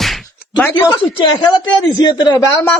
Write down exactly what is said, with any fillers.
ভাই কত চেহারা তে দিছি তোরে আর মাছ